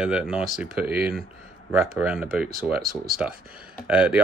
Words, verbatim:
that nicely put in, wrap around the boots, all that sort of stuff. Uh, the